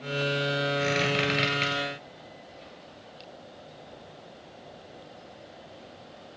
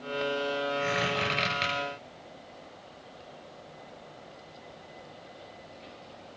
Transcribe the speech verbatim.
(no speech)